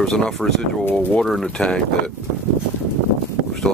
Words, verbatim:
There was enough residual water in the tank that